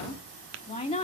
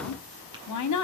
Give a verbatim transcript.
Why not?